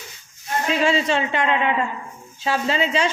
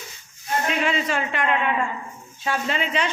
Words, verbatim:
ঠিক আছে, চল, টাটা টাটা, সাবধানে যাস।